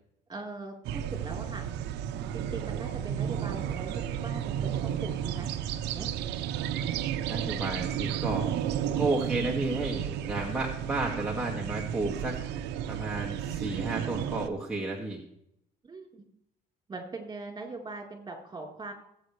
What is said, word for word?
เอ่อ พูดถึงแล้วอะค่ะ จริง ๆ มันน่าจะเป็นนโยบายของเราทุก ๆ บ้านเลยควรจะต้องปลูกจริงนะ นโยบายจริงก็ ก็โอเคนะพี่ ให้อย่างบ้า บ้านแต่ละบ้านอย่างน้อยปลูกสักประมาณ สี่ห้า ต้นก็โอเคแล้วพี่ อืม เหมือนเป็น น นโยบายเป็นแบบขอความ